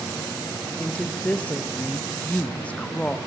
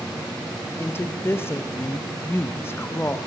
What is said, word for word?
Into this opening you crawl.